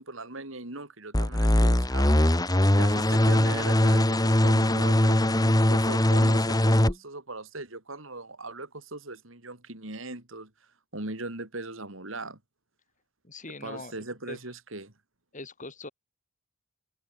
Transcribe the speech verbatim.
ponerme இன்னும் கிலோதான் costoso para usted. Yo cuando hablo de costoso es millón quinientos, un millón de pesos amoblado. Sí, para no, usted ese precio es, es que es costoso.